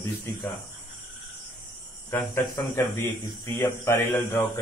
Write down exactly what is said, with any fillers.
BC का construction कर दिए किसकी, अब पैरेलल ड्रॉ कर